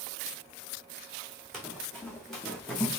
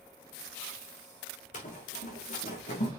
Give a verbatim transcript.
(no speech)